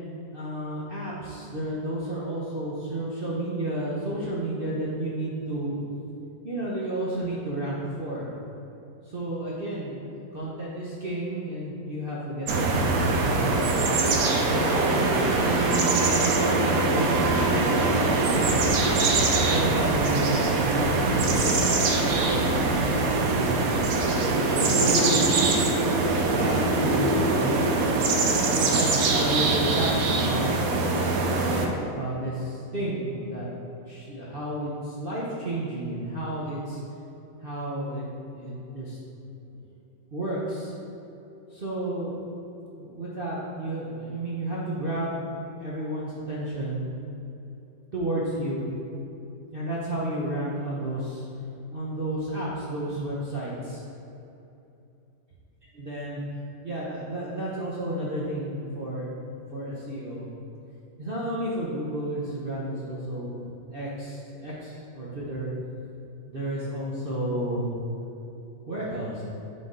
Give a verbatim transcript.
uh, apps. There, those are also social media, social media that you need to, you know, you also need to rank for. So again, content is king, and you have to get it right. That's a little chat about about this thing that sh- how it's life changing, and how it's how it it just works. So with that, you I mean you have to grab everyone's attention towards you, and that's how you rank on those on those apps, those websites. And then yeah, that, that that's also another thing for for S E O. It's not only for Google, Instagram, there's also X, X or Twitter. There's also, where else?